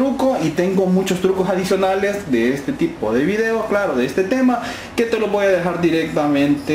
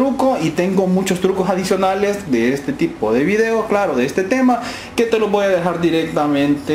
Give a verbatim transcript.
truco y tengo muchos trucos adicionales de este tipo de videos, claro, de este tema, que te los voy a dejar directamente